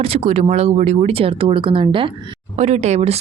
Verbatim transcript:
കുറച്ച് കുരുമുളക് പൊടി കൂടി ചേർത്ത് കൊടുക്കുന്നുണ്ട്. ഒരു ടേബിൾ